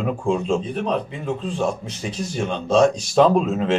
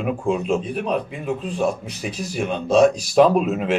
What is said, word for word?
kurdum. yedi Mart bin dokuz yüz altmış sekiz yılında İstanbul Üniversitesi